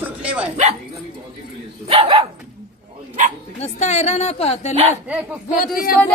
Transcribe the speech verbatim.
Nasta era na pa,